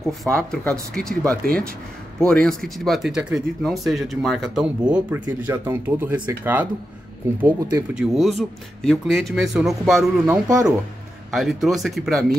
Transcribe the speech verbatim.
Cofap, trocado os kits de batente. Porém, os kits de batente, acredito, não seja de marca tão boa, porque eles já estão todo ressecados, com pouco tempo de uso. E o cliente mencionou que o barulho não parou. Aí ele trouxe aqui pra mim.